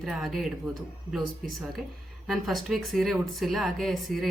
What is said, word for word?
ಹಾಗೆ ಇಡ್ಬೋದು blouse piece. ಹಾಗೆ ನಾನು ಫಸ್ಟ್ ವೀಕ್ ಸೀರೆ ಉಡಿಸಿಲ್ಲ, ಹಾಗೆ ಸೀರೆ